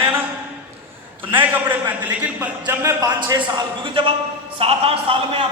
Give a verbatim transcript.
है ना, तो नए कपड़े पहनते। लेकिन जब मैं पाँच छः साल, क्योंकि जब आप सात आठ साल में आप